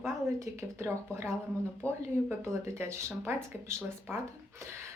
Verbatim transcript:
Тільки втрьох пограли в монополію, випили дитяче шампанське, пішли спати.